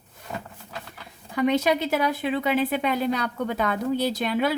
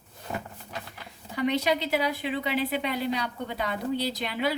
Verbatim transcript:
हमेशा की तरह शुरू करने से पहले मैं आपको बता दूं, ये जनरल